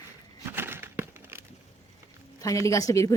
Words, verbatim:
finally গাছটা বের করে